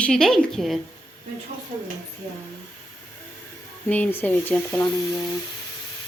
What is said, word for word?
Bir şey değil ki. Ben çok seviyorum siyahını. Neyini seveceğim falan ya.